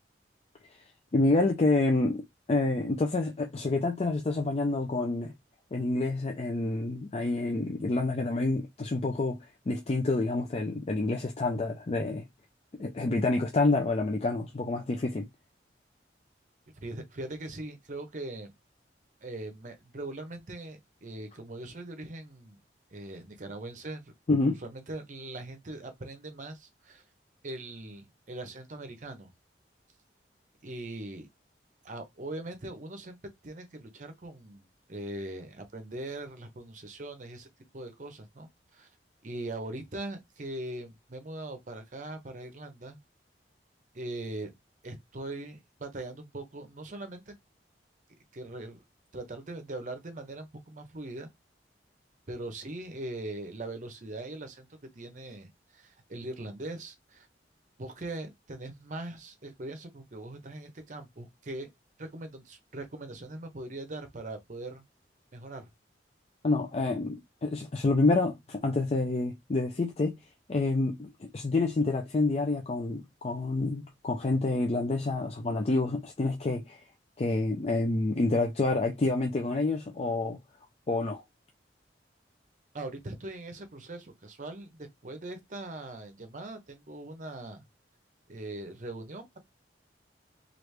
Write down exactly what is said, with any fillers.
Y Miguel, que mm, eh, entonces, eh, o sea, ¿qué tal te las estás apañando con el inglés en, ahí en Irlanda, que también es un poco distinto, digamos, del, del inglés estándar, de, el británico estándar o el americano? Es un poco más difícil. Fíjate, fíjate que sí, creo que eh, me- regularmente, eh, como yo soy de origen eh, nicaragüense, Ujú. usualmente la gente aprende más el, el acento americano. Y ah, obviamente uno siempre tiene que luchar con eh, aprender las pronunciaciones y ese tipo de cosas, ¿no? Y ahorita que me he mudado para acá, para Irlanda, eh, estoy batallando un poco, no solamente que, que re- tratar de, de hablar de manera un poco más fluida, pero sí eh, la velocidad y el acento que tiene el irlandés. Vos que tenés más experiencia porque vos estás en este campo, ¿qué recomenda- recomendaciones me podrías dar para poder mejorar? Bueno, eh, es- es lo primero, antes de, de decirte, eh, si tienes interacción diaria con, con- con gente irlandesa, o sea, con nativos, si tienes que, que, eh, interactuar activamente con ellos o, o no. Ahorita estoy en ese proceso casual. Después de esta llamada tengo una eh, reunión